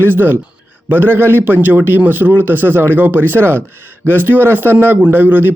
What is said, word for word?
police दल भद्रकाली, पंचवटी, मसरूळ तसंच आडगाव परिसरात गस्तीवर असताना गुंडाविरोधी